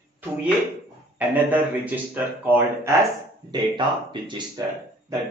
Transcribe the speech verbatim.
to a another register called as data register.